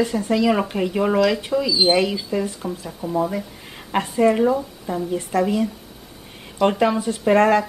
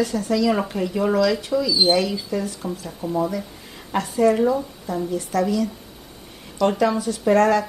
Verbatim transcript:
Les enseño lo que yo lo he hecho y ahí ustedes como se acomoden a hacerlo, también está bien. Ahorita vamos a esperar a